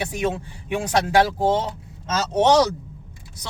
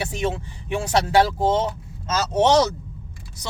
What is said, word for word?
kasi yung yung sandal ko uh, old. So